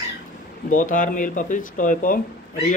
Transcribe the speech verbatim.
Both are male puppies. Toy Pom.